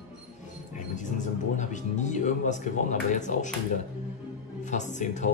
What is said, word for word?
Ey, mit diesen Symbolen habe ich nie irgendwas gewonnen, aber jetzt auch schon wieder fast zehntausend.